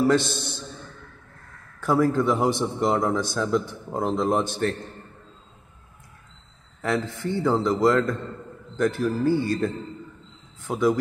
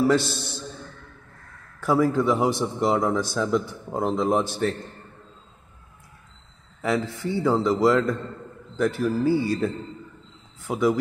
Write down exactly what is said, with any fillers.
miss coming to the house of God on a Sabbath or on the Lord's Day and feed on the word that you need for the week.